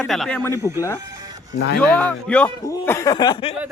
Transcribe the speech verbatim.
त्याला प्रेमाने फुकला नाही यो